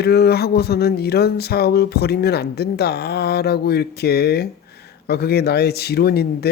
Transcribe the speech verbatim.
를 하고서는 이런 사업을 벌이면 안 된다라고 이렇게 아 그게 나의 지론인데